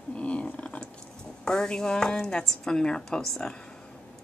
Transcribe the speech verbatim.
And birdie one, that's from Mariposa.